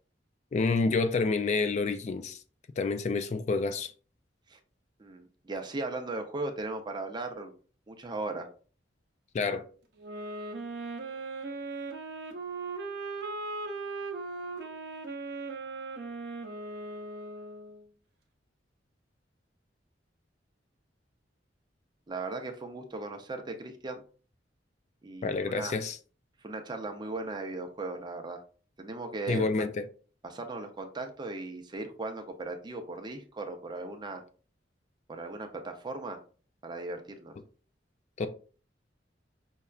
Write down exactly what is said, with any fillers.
Mm, yo terminé el Origins, que también se me hizo un juegazo. Mm, Y así, hablando de juego, tenemos para hablar muchas horas. Claro. La verdad que fue un gusto conocerte, Cristian, y Vale, fue una, gracias. fue una charla muy buena de videojuegos, la verdad. Tenemos que Igualmente. pasarnos los contactos y seguir jugando cooperativo por Discord o por alguna, por alguna plataforma para divertirnos. To-